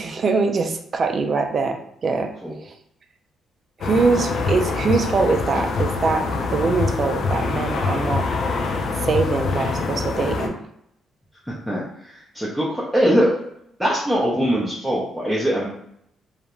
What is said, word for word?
Let me just cut you right there. Yeah. Whose is whose fault is that? Is that the women's fault that men are not saving wives because we're dating? It's a good question. Hey, look, that's not a woman's fault, but is it a